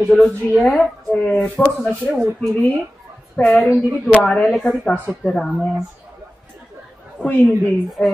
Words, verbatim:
metodologie eh, possono essere utili per individuare le cavità sotterranee. Quindi, eh,